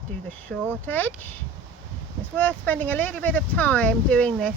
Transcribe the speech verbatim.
do the short edge. It's worth spending a little bit of time doing this